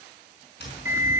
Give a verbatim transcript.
(no speech)